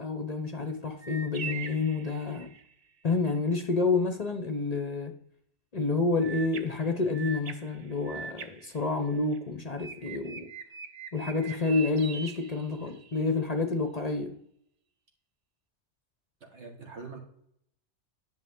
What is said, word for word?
أو ده مش عارف راح فين وده جه منين وده فاهم، يعني ماليش في جو مثلا ال- اللي هو الايه الحاجات القديمة مثلا اللي هو صراع ملوك ومش عارف ايه و... والحاجات الخيال العلمي ماليش في الكلام ده خالص، اللي هي في الحاجات الواقعية. لا، هي الحاجات